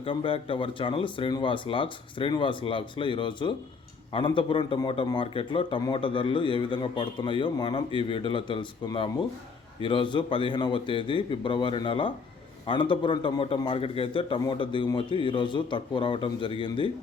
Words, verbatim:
Welcome back to our channel Srinivas logs Srinivas లాగ్స్లో ఈరోజు Anantapuram tomato మార్కెట్లో tomato ధరలు ఏ విధంగా పడుతున్నాయో మనం ఈ వీడియోలో తెలుసుకుందాము. ఈరోజు పదిహేనవ తేదీ ఫిబ్రవరి నెల. అనంతపురం టమోటా మార్కెట్కి అయితే టమోటా దిగుమతి ఈరోజు తక్కువ రావడం జరిగింది.